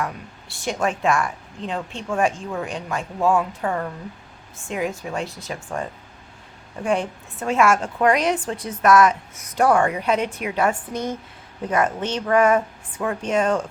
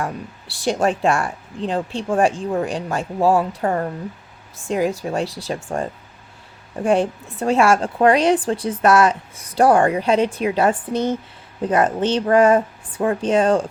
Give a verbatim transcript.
um, shit like that. You know, people that you were in like long-term serious relationships with. Okay, so we have Aquarius, which is that star. You're headed to your destiny. We got Libra, Scorpio,